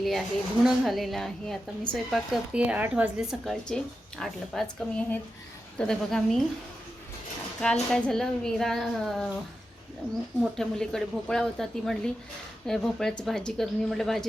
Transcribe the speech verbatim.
आहे, धुणं झालेलं आहे. आता मी स्वयंपाक करते. आठ वाजले सकाळचे, आठला पाच कमी आहेत. तर बघा मी काल काय झालं, वीरा मोठ्या मुलीकडे भोपळा होता, ती म्हणली भोपळ्याची भाजी कर. मी म्हटलं भाजी